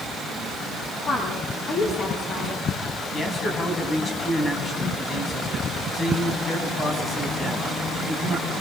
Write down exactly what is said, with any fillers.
Why? Are you satisfied? Yes, you're going to reach pure never sleep again, sister. So you prepare the process of death. You cannot